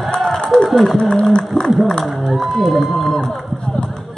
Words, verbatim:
First down, twenty-five, Elvin Harmon.